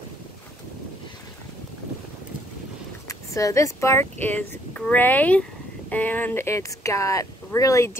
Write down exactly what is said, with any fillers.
So this bark is gray and it's got really